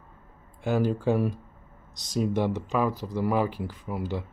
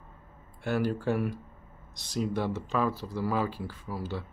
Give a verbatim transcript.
and you can see that the part of the marking from the